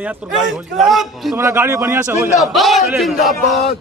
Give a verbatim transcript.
यहाँ तो गाड़ी हो जाए, तुम्हारा गाड़ी बढ़िया से हो जाए।